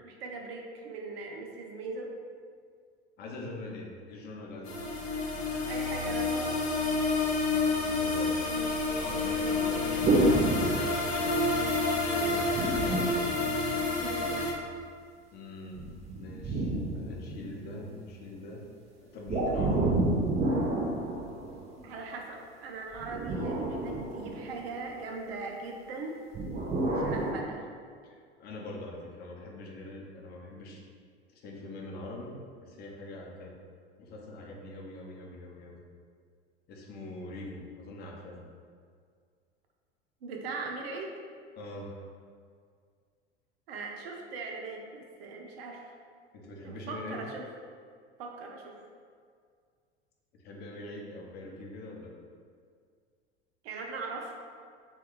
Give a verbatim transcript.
محتاجه بريك من مسز ميزو. عايزه جورنال ايه؟ ايه الجورنال ده؟ اي حاجه. تسعين في المية من العربي، بس هي حاجة كانت مسلسل عجبني أوي أوي أوي أوي أوي، اسمه ريفو، أظن عارفاه. بتاع امير عيد. اه آه، شفت اعلانات بس مش عارفه. انت بتحبش امير بفكر عيد؟ اشوف بفكر اشوف بتحب امير عيد او كايروكي كده ولا لا؟ يعني انا اعرف